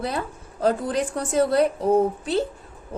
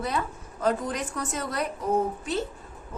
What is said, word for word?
गया और to raise कौन से हो गए, ओ पी